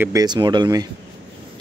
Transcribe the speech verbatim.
base model में